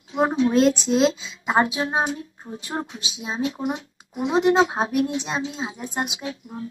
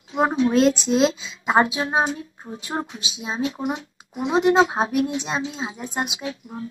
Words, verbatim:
পূরণ হয়েছে, তার জন্য আমি প্রচুর খুশি। আমি কোনো কোনোদিনও ভাবিনি যে আমি হাজার সাবস্ক্রাইব পূরণ